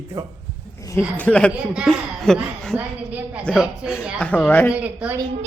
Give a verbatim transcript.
તોડી